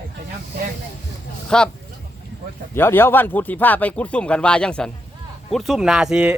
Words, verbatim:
ครับเดี๋ยวเดี๋ยววันพุธที่พาไปกุดซุ่มกันว่าจังสันกุดซุ่มนาสิ